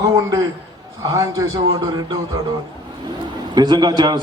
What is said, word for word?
ఉండి సహాయం చేసేవాడు రెడ్డి అవుతాడు అని నిజంగా